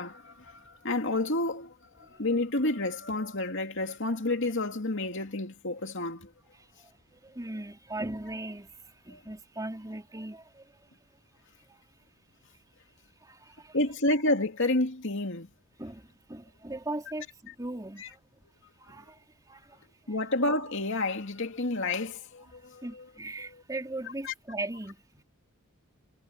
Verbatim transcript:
And also, we need to be responsible. Like responsibility is also the major thing to focus on. Hmm, always responsibility. It's like a recurring theme. Because it's true. What about A I detecting lies? That would be scary.